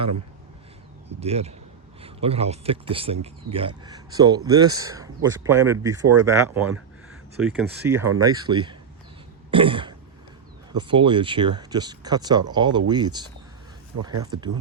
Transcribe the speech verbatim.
him. It did. Look at how thick this thing got. So this was planted before that one. So you can see how nicely the foliage here just cuts out all the weeds. You don't have to do